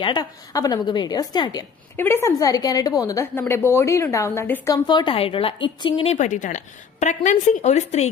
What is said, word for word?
കേട്ടോ. അപ്പൊ നമുക്ക് വീഡിയോ സ്റ്റാർട്ട് ചെയ്യാം. ഇവിടെ സംസാരിക്കാനായിട്ട് പോകുന്നത് നമ്മുടെ ബോഡിയിൽ ഉണ്ടാവുന്ന ഡിസ്കംഫർട്ട് ആയിട്ടുള്ള ഇച്ചിങ്ങിനെ പറ്റിയിട്ടാണ്. പ്രഗ്നൻസി ഒരു സ്ത്രീ